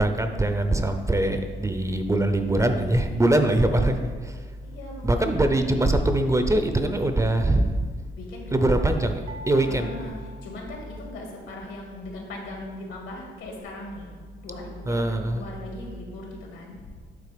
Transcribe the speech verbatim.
berangkat jangan sampai di bulan liburan ya, bulan lagi apalagi. Ya, bahkan dari cuma satu minggu aja itu kan udah weekend. Liburan panjang, ya weekend. Cuman kan itu nggak separah yang dengan panjang ditambah kayak sekarang nih dua hari, uh. dua hari lagi libur gitu kan.